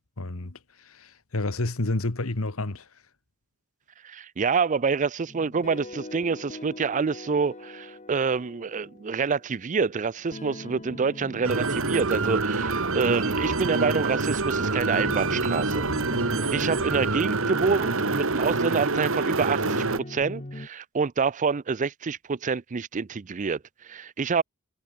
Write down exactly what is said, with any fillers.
Und ja, Rassisten sind super ignorant. Ja, aber bei Rassismus, guck mal, das, das Ding ist, es wird ja alles so ähm, äh, relativiert. Rassismus wird in Deutschland relativiert. Also ähm, ich bin der Meinung, Rassismus ist keine Einbahnstraße. Ich habe in einer Gegend gewohnt mit einem Ausländeranteil von über achtzig Prozent und davon sechzig Prozent nicht integriert. Ich habe